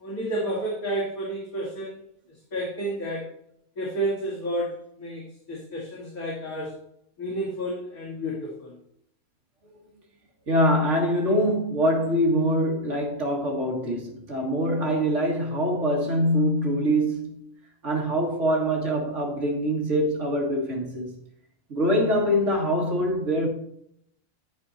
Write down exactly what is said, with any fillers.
Only the perfect right for each person, respecting that difference is what makes discussions like ours meaningful and beautiful. Yeah, and you know what we more like talk about this, the more I realize how person food truly is and how far much of upbringing shapes our preferences. Growing up in the household where